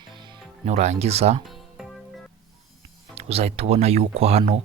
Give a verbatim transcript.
nurangiza uzahita ubona yuko hano